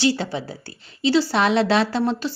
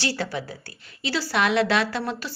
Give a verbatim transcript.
ಜೀತ ಪದ್ಧತಿ. ಇದು ಸಾಲದಾತ ಮತ್ತು